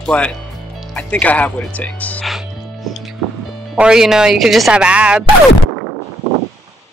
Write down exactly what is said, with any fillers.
but I think I have what it takes. Or, you know, you could just have abs.